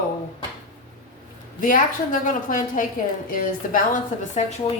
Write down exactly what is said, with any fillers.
The action they're going to plan taking is the balance of a sexual